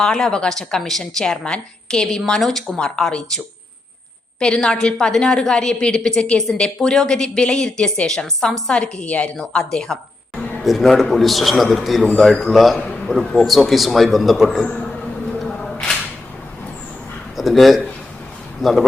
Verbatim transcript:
ബാലാവകാശ commission chairman K V Manoj Kumar അറിയിച്ചു. പെരുന്നാട്ടിൽ പതിനാറുകാരിയെ പീഡിപ്പിച്ച കേസിന്റെ പുരോഗതി വിലയിരുത്തിയ ശേഷം സംസാരിക്കുകയായിരുന്നു അദ്ദേഹം. പെരുന്നാട് പോലീസ് സ്റ്റേഷൻ അതിർത്തിയിൽ ഉണ്ടായിട്ടുള്ള ഒരു പോക്സോ കേസുമായി ബന്ധപ്പെട്ട് അതിന്റെ നടപടി